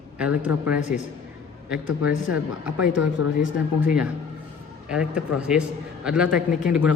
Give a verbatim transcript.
Elektroforesis. Elektroforesis apa? Apa itu elektroforesis dan fungsinya? Elektroforesis adalah teknik yang digunakan